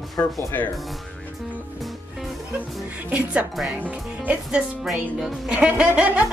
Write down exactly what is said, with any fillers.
purple hair. It's a prank. It's the spray look.